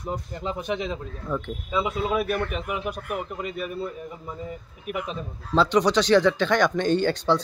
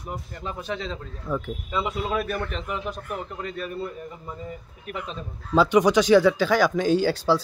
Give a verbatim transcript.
এক লাখ পঞ্চাশ হাজার পড়ে যায়। ওকে আমরা ষোলো করে দিয়ে ট্রান্সফার সব ওকে করে দিয়ে দিব মানে এইটি ফাইভ পার্সেন্ট মাত্র পঁচাশি হাজার টাকায় আপনি এই এক্সপালস